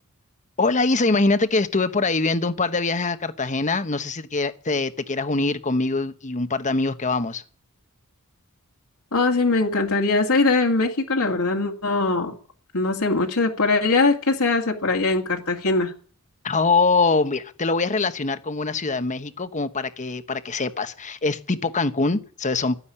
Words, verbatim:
Hola Isa, imagínate que estuve por ahí viendo un par de viajes a Cartagena. No sé si te, te- te quieras unir conmigo y un par de amigos que vamos. Oh, sí, me encantaría. Soy de México, la verdad no, no sé mucho de por allá. ¿Qué se hace por allá en Cartagena? Oh, mira, te lo voy a relacionar con una ciudad de México como para que, para que sepas. Es tipo Cancún, o sea, son